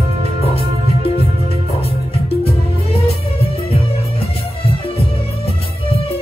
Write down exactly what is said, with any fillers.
(no speech)